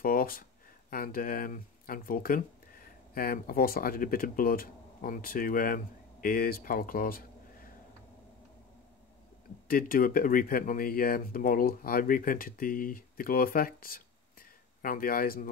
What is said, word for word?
Force and um, and Vulcan. Um, I've also added a bit of blood onto um, his power claws. Did do a bit of repaint on the um, the model. I repainted the the glow effects around the eyes and the